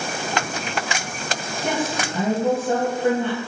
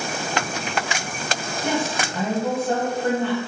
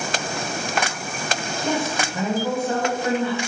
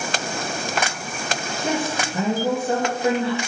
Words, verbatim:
Yes, I will so bring that.